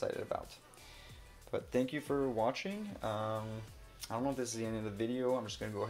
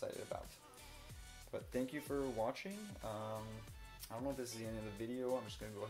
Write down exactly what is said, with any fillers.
excited about. But thank you for watching. Um, I don't know if this is the end of the video. I'm just going to go ahead